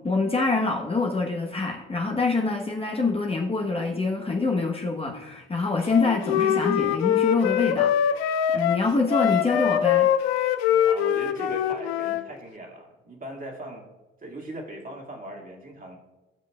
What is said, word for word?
我们家人老给我做这个菜，然后但是呢，现在这么多年过去了，已经很久没有试过。然后我现在总是想起这个木须肉的味道。嗯，你要会做，你教教我呗。啊，我觉得这个菜真是太经典了，一般在饭，在尤其在北方的饭馆里边，经常